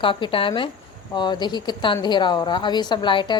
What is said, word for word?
काफ़ी टाइम है और देखिए कितना अंधेरा हो रहा है। अब ये सब लाइटें